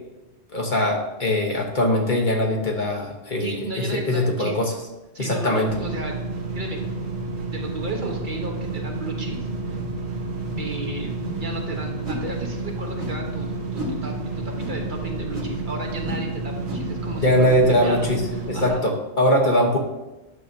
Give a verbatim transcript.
o sea, eh, actualmente ya nadie te da Sí, eh, no, ya nadie ese, te ese da blue tipo de cheese. cosas. Sí, no, no, Exactamente. o sea, créeme, de los lugares a los que he ido que te dan blue cheese, eh, ya no te dan. Antes, antes sí recuerdo que te daban tu, tu, tu, tap- tu tapita de topping de blue cheese. Ahora ya nadie te da blue cheese. Es como si Ya fuera nadie te da blue chease. obligado. Ajá. Exacto. Ahora te da un poco.